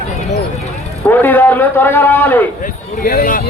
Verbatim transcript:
పోటీదారులు త్వరగా రావాలి.